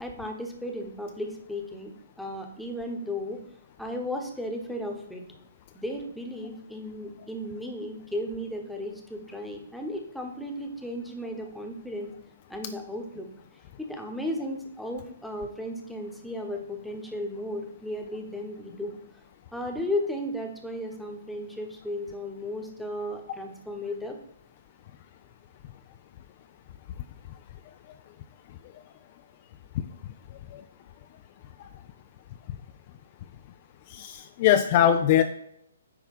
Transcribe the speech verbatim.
I participate in public speaking, uh, even though I was terrified of it. Their belief in, in me gave me the courage to try, and it completely changed my the confidence and the outlook. It amazing how uh, friends can see our potential more clearly than we do. Uh, do you think that's why uh, some friendships feels almost uh, transformative? Yes, how they